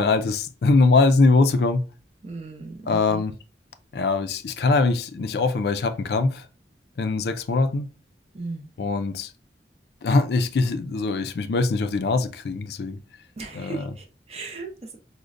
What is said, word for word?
altes normales Niveau zu kommen. Mhm, okay. Ähm, ja, ich ich kann eigentlich nicht aufhören, weil ich habe 'n Kampf in sechs Monaten Mhm. und ich gehe so ich ich möchte es nicht auf die Nase kriegen, deswegen, äh Das